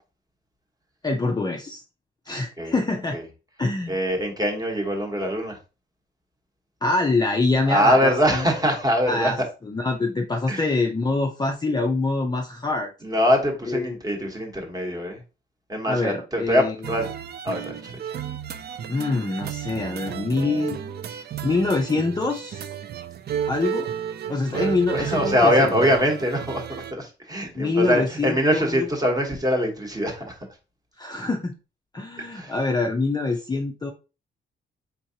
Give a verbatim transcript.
El portugués. Okey, okey. Eh, ¿en qué año llegó el hombre a la luna? ¡Hala! Ahí ya me Ah, ¿verdad? agarraste. Ah, ¿Verdad? su no, te te pasaste de modo fácil a un modo más hard. No, te puse en Eh, in eh, te puse en intermedio, ¿eh? Es a más, mira, ver, te te voy a te voy a eh, a ver, dale, échale, échale. mm, no sé, a ver, mil mil novecientos algo. O sea, está en mil Pues, o novecientos sea, obvia novecientos obviamente, ¿no? mil O sea, en mil novecientos ochocientos aún no existía la electricidad. A ver, a ver, mil novecientos